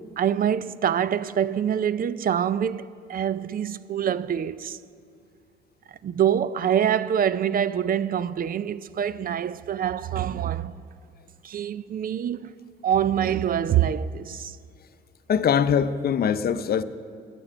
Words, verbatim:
I might start expecting a little charm with every school updates. Though I have to admit I wouldn't complain, it's quite nice to have someone keep me on my toes like this. I can't help myself.